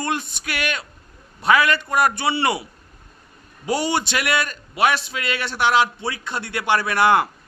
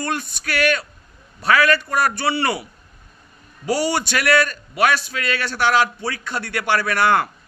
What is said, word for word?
রুলসকে violet করার জন্য বহু ছেলের বয়স পেরিয়ে গেছে, তারা আর পরীক্ষা দিতে পারবে না।